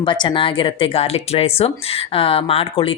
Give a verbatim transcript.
ತುಂಬ ಚೆನ್ನಾಗಿರುತ್ತೆ garlic rice. ಮಾಡ್ಕೊಳ್ಳಿ,